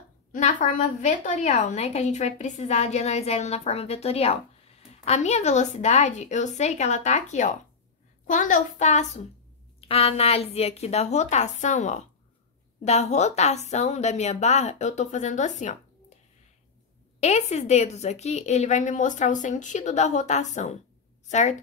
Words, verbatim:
na forma vetorial, né? Que a gente vai precisar de analisar ela na forma vetorial. A minha velocidade, eu sei que ela tá aqui, ó. Quando eu faço a análise aqui da rotação, ó, da rotação da minha barra, eu tô fazendo assim, ó. Esses dedos aqui, ele vai me mostrar o sentido da rotação, certo?